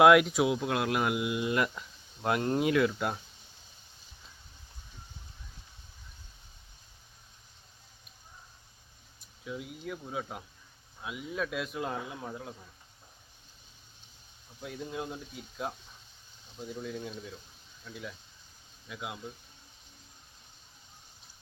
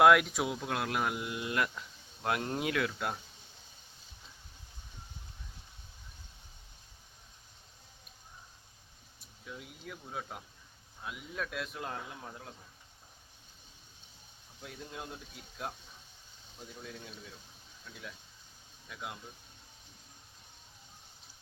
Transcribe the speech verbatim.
ആയിട്ട് ചുവപ്പ് കളറിൽ നല്ല ഭംഗിയിൽ വരും കേട്ടോ. ചെറിയ പുര കേട്ടോ, നല്ല ടേസ്റ്റുള്ള നല്ല മധുരമുള്ള സാധനം. അപ്പോൾ ഇതിങ്ങനെ വന്നിട്ട് തിരിക്കാം. അപ്പോൾ ഇതിനുള്ളിൽ ഇങ്ങനെ വരും, കണ്ടില്ലേ കാമ്പ്.